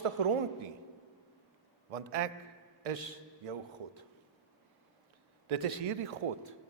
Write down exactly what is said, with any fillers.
vaste grond nie, want ek is jou God. Dit is hierdie God